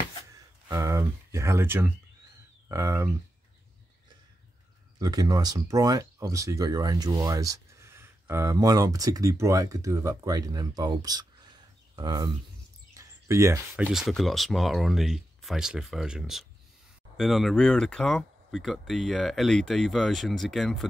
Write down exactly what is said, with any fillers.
um, your halogen, um, looking nice and bright. Obviously, you've got your angel eyes. Uh, mine aren't particularly bright, could do with upgrading them bulbs. Um, but yeah, they just look a lot smarter on the facelift versions. Then on the rear of the car, we've got the uh, L E D versions again for the